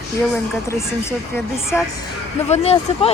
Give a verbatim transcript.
Ялинка три сімсот п'ятдесят. Ну вони осипають.